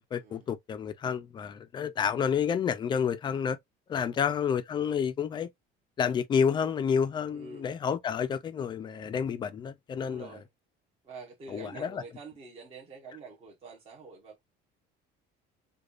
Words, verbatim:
Phải phụ thuộc vào người thân và nó tạo nên cái gánh nặng cho người thân nữa, làm cho người thân thì cũng phải làm việc nhiều hơn là nhiều hơn Ừm. để hỗ trợ cho cái người mà đang bị bệnh á, cho nên Đúng rồi. là Và cái từ hậu quả gánh nặng rất của là người thân thì dẫn đến sẽ gánh nặng của toàn xã hội và